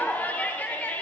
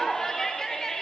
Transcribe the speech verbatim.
(no speech)